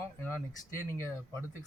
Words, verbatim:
ஏன்னா next day நீங்கள் படுத்து